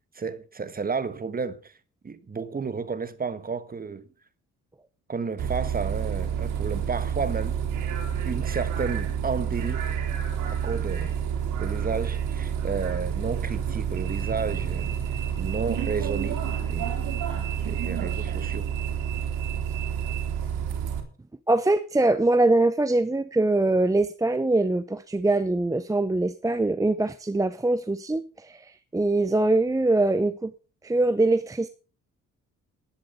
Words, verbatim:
C'est c'est- c'est là le problème. Et beaucoup ne reconnaissent pas encore que qu'on est face à un, un problème, parfois même une certaine endémie encore de, de l'usage euh, non critique, de l'usage non raisonné des, des- des réseaux sociaux. En fait, euh, moi, la dernière fois, j'ai vu que l'Espagne et le Portugal, il me semble, l'Espagne, une partie de la France aussi, ils ont eu euh, une coupure d'électricité